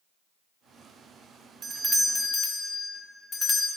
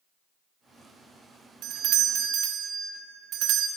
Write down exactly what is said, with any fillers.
(no speech)